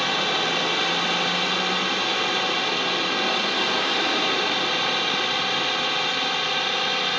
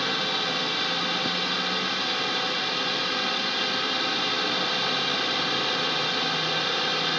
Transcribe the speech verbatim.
(no speech)